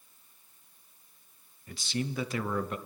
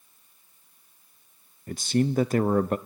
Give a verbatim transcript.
It seemed that they were about